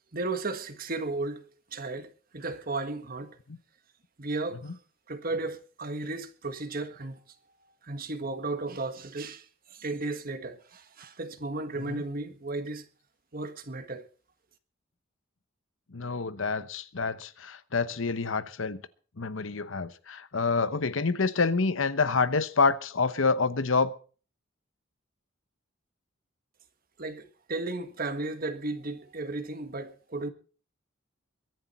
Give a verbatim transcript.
There was a six year old child with a falling heart. We have Mhm. prepared a high risk procedure and, and she walked out of the hospital ten days later. That moment reminded me why these works matter. No, that's that's that's really heartfelt memory you have. Uh, okay, can you please tell me and the hardest parts of your of the job? Like telling families that we did everything but couldn't